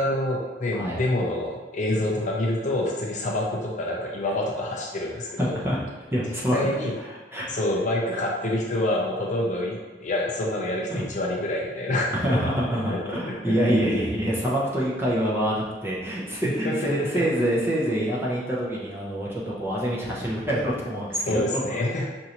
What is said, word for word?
あの、ね、デはい。モの映像とか見ると、普通に砂漠とかなんか岩場とか走ってるんですけど、いや、実際そうに、そう、バイク買ってる人はもうほとんどい、いや、そんなのやる人いち割ぐらいみたいな。いやいやいやいや、砂漠という会話はなくて、せ、せ、せいぜい、せいぜい田舎に行った時に、あの、ちょっとこう、あぜ道走るぐらいだろうと思うんですけど。そうですね。